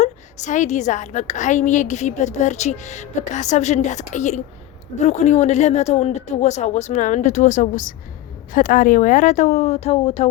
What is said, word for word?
ሳይድ ይዛል። በቃ ሀይሚዬ ግፊበት፣ በርቺ፣ በቃ ሀሳብሽ እንዳትቀይሪ፣ ብሩክን የሆነ ለመተው እንድትወሳወስ ምናምን እንድትወሰውስ ፈጣሪ ወይ ኧረ ተው ተው ተው።